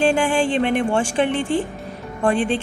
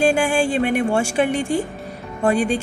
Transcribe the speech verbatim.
लेना है। ये मैंने वॉश कर ली थी और ये देखिए